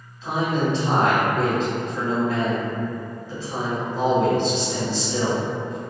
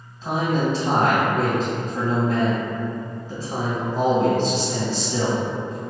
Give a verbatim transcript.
Time and tide wait for no man, but time always stands still.